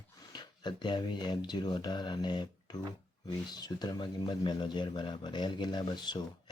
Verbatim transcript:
સત્યાવીસ, F zero અઢાર અને એફ ટુ વીસ. સૂત્રમાં કિંમત મેળવો. ઝેડ બરાબર એલ કેટલા બસો